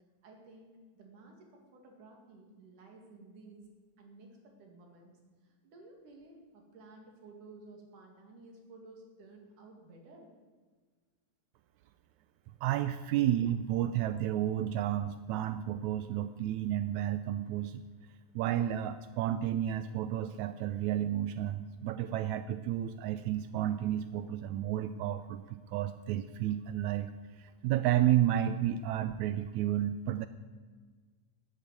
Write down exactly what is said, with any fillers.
I think the magic of photography lies in these unexpected moments. Do you believe a planned photos or spontaneous photos turn out better? I feel both have their own charms. Plant photos look clean and well composed, while uh, spontaneous photos capture real emotions. But if I had to choose, I think spontaneous photos are more powerful because they feel alive. So the timing might be unpredictable, but the